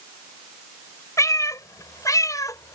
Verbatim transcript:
(no speech)